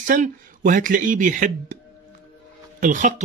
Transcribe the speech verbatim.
وهتلاقيه بيحب الخط